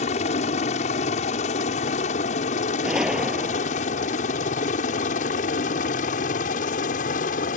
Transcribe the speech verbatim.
(no speech)